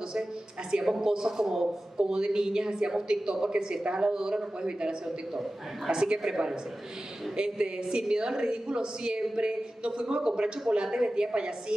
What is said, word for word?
Entonces hacíamos cosas como, como de niñas, hacíamos TikTok, porque si estás a la lavadora no puedes evitar hacer un TikTok. Así que prepárense. Este, sin miedo al ridículo siempre. Nos fuimos a comprar chocolate, vendía payasito.